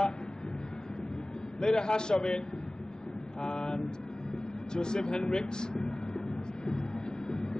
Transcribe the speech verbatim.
made a hash of it, and Joseph Henricks